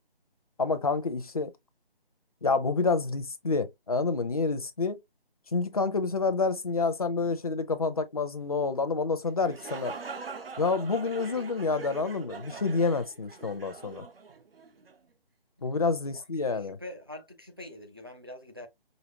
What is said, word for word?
Ama kanka işte ya bu biraz riskli. Anladın mı? Niye riskli? Çünkü kanka bir sefer dersin ya sen böyle şeyleri kafana takmazdın ne oldu anladın mı? Ondan sonra der ki sana ya bugün üzüldüm ya der anladın mı? Bir şey diyemezsin işte ondan sonra. Bu biraz riskli yani. Şüphe artık şüphe gelir. Güven biraz gider.